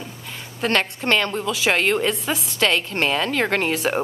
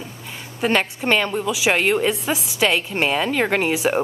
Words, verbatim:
The next command we will show you is the stay command. You're going to use the